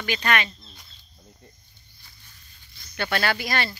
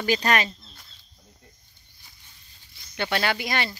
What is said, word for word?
Bitahan. Udah panabihan.